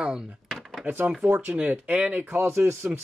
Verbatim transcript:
That's unfortunate, and it causes some